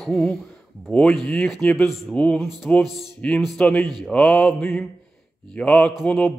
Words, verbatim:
бо їхнє безумство всім стане явним, як воно